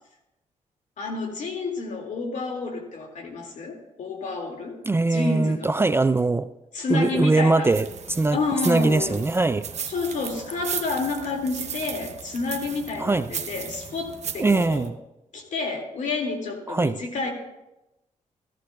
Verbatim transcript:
あの、ジーンズのオーバーオールってわかります？オーバーオールジーンズえーと、はい、のあの、上、つなぎみ上たいな。までつな、つなぎでうんうんうん。すよね。はい。そうそう、スカートがあんな感じで、つなぎみたいになってはい。て、スポッてこう、ええ着て、上にちょっとはい。短い